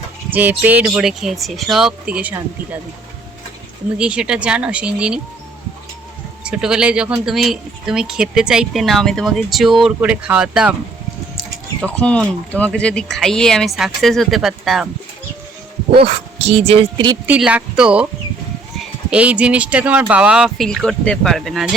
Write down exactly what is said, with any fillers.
যে পেট ভরে খেয়েছে, সব থেকে শান্তি লাগে। তুমি কি সেটা জানো সিঞ্জিনি? ছোটবেলায় যখন তুমি তুমি খেতে চাইতে না, আমি তোমাকে জোর করে খাওয়াতাম, তখন তোমাকে যদি খাইয়ে আমি সাকসেস হতে পারতাম, ওহ কি যে তৃপ্তি লাগতো, এই জিনিসটা তোমার বাবা ফিল করতে পারবে না।